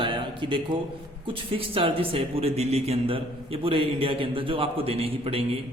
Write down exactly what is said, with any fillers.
आया कि देखो कुछ फिक्स चार्जेस है पूरे दिल्ली के अंदर, ये पूरे इंडिया के अंदर जो आपको देने ही पड़ेंगे।